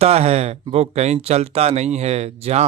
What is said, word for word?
है वो कहीं चलता नहीं है, जहाँ